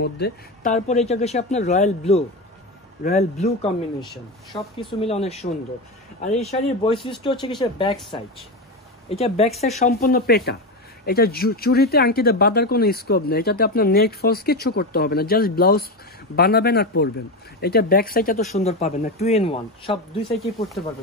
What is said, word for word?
মধ্যে। তারপর এটা গেছে আপনার royal blue, royal blue combination, সব কিছু মিলে অনেক সুন্দর। আর এই শাড়ির বৈশিষ্ট্য হচ্ছে কি ব্যাক সাইড, এটা ব্যাক সাইড সম্পূর্ণ পেটা, এটা চুরিতে আংটিতে বাঁধার কোনো স্কোপ নেই, এটাতে আপনার নেট ফলস কিচ্ছু করতে হবে না, জাস্ট ব্লাউজ বানাবেন আর পরবেন। এটা ব্যাক সাইড এত সুন্দর পাবেন না, টু ইন ওয়ান, সব দুই সাইডেই পরতে পারবেন।